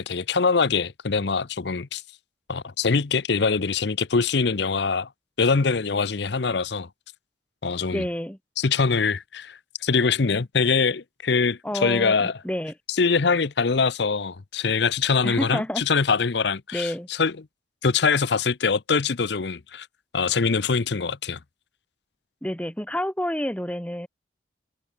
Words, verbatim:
되게 편안하게 그나마 조금 어, 재밌게 일반인들이 재밌게 볼 수 있는 영화 몇 안 되는 영화 중에 하나라서 어, 좀 네. 추천을 드리고 싶네요. 되게 그 어, 저희가 네. 취향이 달라서 제가 추천하는 거랑 추천을 받은 거랑 네. 설- 교차해서 봤을 때 어떨지도 조금 어, 재밌는 포인트인 것 같아요. 네네. 그럼 카우보이의 노래는